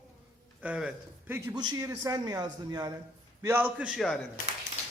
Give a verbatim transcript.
Evet. Peki bu şiiri sen mi yazdın Yaren? Bir alkış Yaren'e.